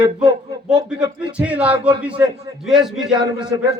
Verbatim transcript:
बॉबी के पीछे लागोर भी से द्वेष भी जान से फिर